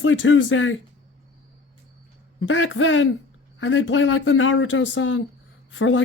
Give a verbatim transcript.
Tuesday. Back then, and they'd play like the Naruto song for like